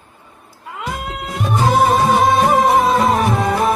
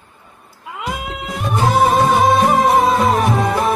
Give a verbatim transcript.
(no speech)